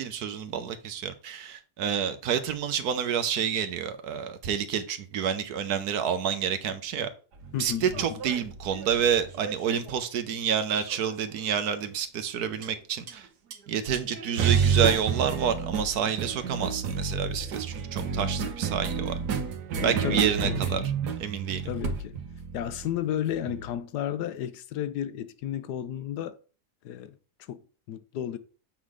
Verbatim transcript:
değilim, sözünü balla kesiyorum. Ee, kaya tırmanışı bana biraz şey geliyor. Ee, tehlikeli, çünkü güvenlik önlemleri alman gereken bir şey ya. Hı hı. Bisiklet çok değil bu konuda ve hani Olimpos dediğin yerler, Çıralı dediğin yerlerde bisiklet sürebilmek için yeterince düz ve güzel yollar var ama sahile sokamazsın mesela bisiklet, çünkü çok taşlı bir sahili var. Belki bir yerine kadar, emin değilim. Tabii ki. Ya aslında böyle yani kamplarda ekstra bir etkinlik olduğunda e, çok mutlu olup